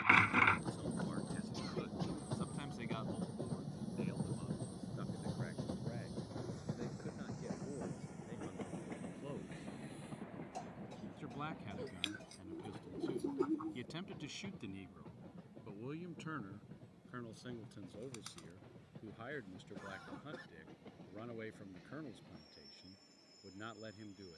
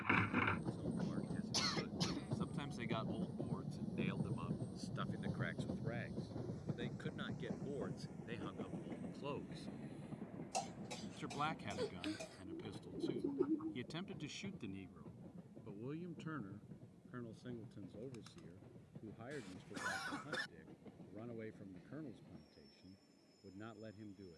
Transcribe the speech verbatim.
This whole part is good. Sometimes they got old boards and nailed them up, stuffing the cracks with rags. When they could not get boards, they hung up clothes. Mister Black had a gun and a pistol too. He attempted to shoot the Negro, but William Turner, Colonel Singleton's overseer, who hired Mister Black to hunt Dick, to run away from the Colonel's plantation, would not let him do it.